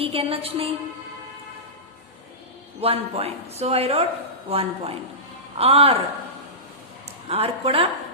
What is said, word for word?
ఎన్ని వచ్చినాయి? One point. So I wrote one point. Are are కూడా